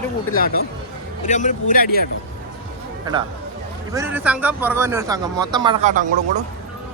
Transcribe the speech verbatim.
കൂട്ടില്ലാട്ടോ ഒരു നമ്മൾ പൂരടിയാട്ടോ കേട്ടാ. ഇവരൊരു സംഘം പുറകെ തന്നെ ഒരു സംഘം, മൊത്തം മഴക്കാട്ടോ അങ്ങോട്ടും ഇങ്ങോട്ടും.